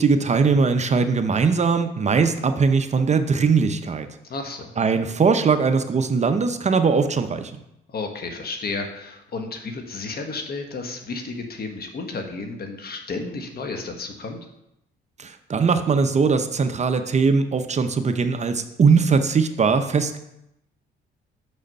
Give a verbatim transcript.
Wichtige Teilnehmer entscheiden gemeinsam, meist abhängig von der Dringlichkeit. Ach so. Ein Vorschlag eines großen Landes kann aber oft schon reichen. Okay, verstehe. Und wie wird sichergestellt, dass wichtige Themen nicht untergehen, wenn ständig Neues dazukommt? Dann macht man es so, dass zentrale Themen oft schon zu Beginn als unverzichtbar fest